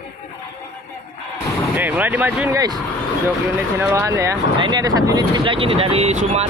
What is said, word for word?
Oke, mulai dimajuin guys untuk unit Hinalohan ya. Nah ini ada satu unit lagi nih dari Sumatera.